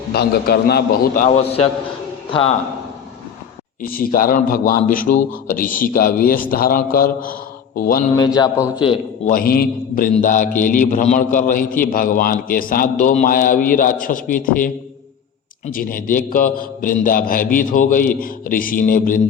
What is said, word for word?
भंग करना बहुत आवश्यक था। इसी कारण भगवान विष्णु ऋषि का वेश धारण कर वन में जा पहुँचे। वहीं वृंदा अकेली भ्रमण कर रही थी। भगवान के साथ दो मायावी राक्षस भी थे, जिन्हें देखकर वृंदा भयभीत हो गई। ऋषि ने वृंदा